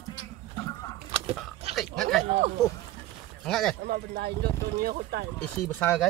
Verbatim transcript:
Hey, ngak guys. Oh. Ngak guys. Memang benda Indo tu ni hutan. Isi besar guys.